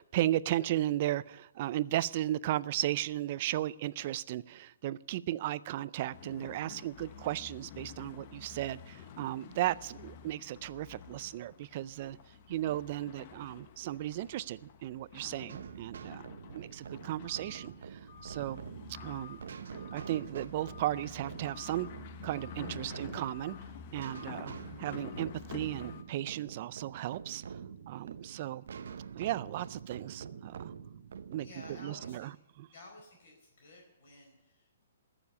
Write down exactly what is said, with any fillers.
paying attention and they're uh, invested in the conversation and they're showing interest and they're keeping eye contact and they're asking good questions based on what you've said. Um, that makes a terrific listener because uh, you know then that um, somebody's interested in what you're saying, and uh, it makes a good conversation. So um, I think that both parties have to have some kind of interest in common, and uh, having empathy and patience also helps. Um, so yeah, lots of things uh, make a Yeah, good and I always listener. think, yeah, I always think it's good when